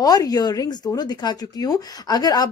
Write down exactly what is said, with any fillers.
और इयररिंग्स दोनों दिखा चुकी हूँ। अगर आप